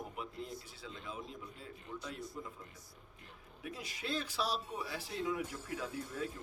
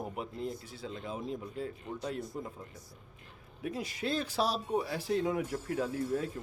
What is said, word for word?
मोहब्बत नहीं है, किसी से लगाव नहीं है, बल्कि उल्टा ही उनको नफरत करते हैं। लेकिन शेख साहब को ऐसे इन्होंने जप्फी डाली हुई है कि